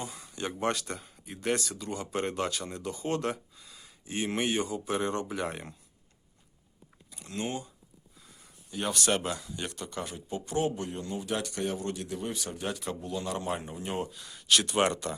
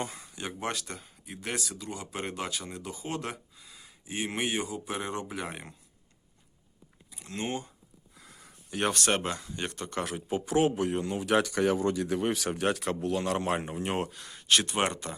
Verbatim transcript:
Як бачите, і десь друга передача не доходить, і ми його переробляємо. Ну, я в себе, як то кажуть, попробую. Ну, в дядька я вроді дивився, в дядька було нормально. В нього четверта